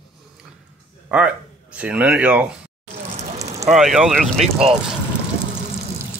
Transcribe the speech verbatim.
All right, see you in a minute, y'all. All right, y'all, there's the meatballs.